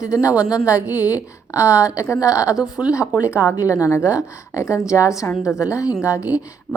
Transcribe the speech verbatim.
ಇದನ್ನು ಒಂದೊಂದಾಗಿ ಯಾಕಂದ್ರೆ ಅದು ಫುಲ್ ಹಾಕ್ಕೊಳ್ಳಿಕ್ಕೆ ಆಗಲಿಲ್ಲ ನನಗೆ, ಯಾಕಂದ್ರೆ ಜಾರ್ ಸಣ್ಣದಲ್ಲ, ಹೀಗಾಗಿ